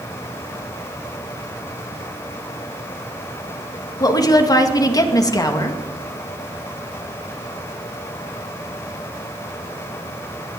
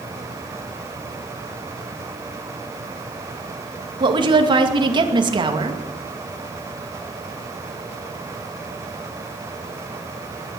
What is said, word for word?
What would you advise me to get, Miss Gower?